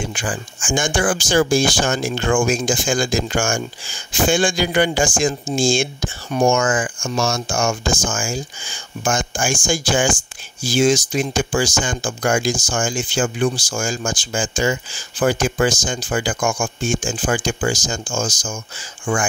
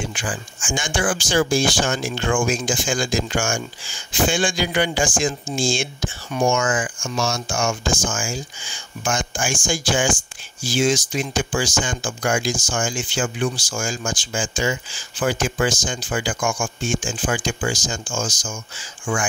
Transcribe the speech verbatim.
philodendron. Another observation in growing the philodendron, philodendron doesn't need more amount of the soil, but I suggest use twenty percent of garden soil. If you have loam soil, much better. forty percent for the coco peat and forty percent also rice.